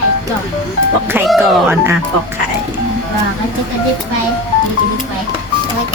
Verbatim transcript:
ปอกไข่ก่อนอ่ะปอกไข่ก็จะดิบไปดิบไป